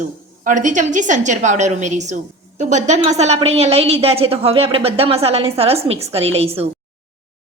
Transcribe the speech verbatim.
અડધી ચમચી સંચર પાવડર ઉમેરીશું. તો બધા જ મસાલા આપણે અહીંયા લઈ લીધા છે. તો હવે આપણે બધા મસાલાને સરસ મિક્સ કરી લઈશું.